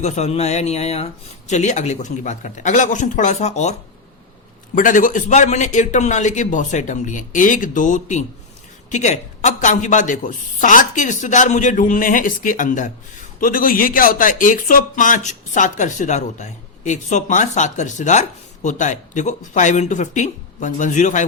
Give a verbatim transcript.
को समझ में आया नहीं आया? चलिए अगले क्वेश्चन की बात करते हैं। अगला क्वेश्चन थोड़ा सा और बेटा देखो, इस बार मैंने एक टर्म ना लेके बहुत सारे टर्म लिए, एक दो तीन, ठीक है। अब काम की बात देखो, सात के रिश्तेदार मुझे ढूंढने हैं इसके अंदर, तो देखो ये क्या होता है, एक सौ पांच सात का रिश्तेदार होता है, एक सौ पांच सात का रिश्तेदार होता है। देखो five into fifteen one one zero five